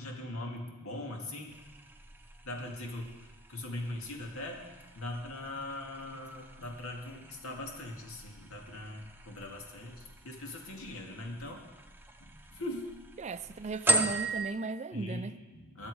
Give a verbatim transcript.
já tem um nome bom assim, dá pra dizer que eu, que eu sou bem conhecido até, dá pra, dá pra conquistar bastante, assim, dá pra cobrar bastante. E as pessoas têm dinheiro, né? Então. É, você tá reformando também mais ainda, e... né?